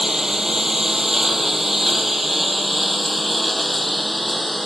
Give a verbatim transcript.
(no speech)